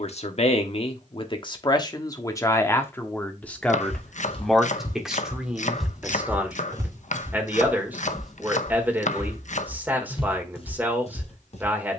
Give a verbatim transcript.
were surveying me with expressions which I afterward discovered marked extreme astonishment, and the others were evidently satisfying themselves that I had